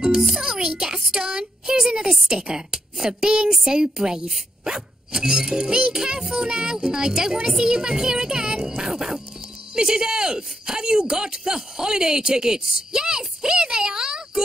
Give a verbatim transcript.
Sorry, Gaston. Here's another sticker for being so brave. Be careful now. I don't want to see you back here again. Missus Elf, have you got the holiday tickets? Yes, here they are.